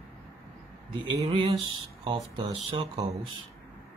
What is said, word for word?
The areas of the circles